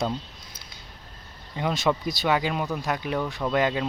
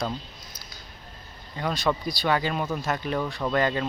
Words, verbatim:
করতাম। এখন সব কিছু আগের মতন থাকলেও সবাই আগের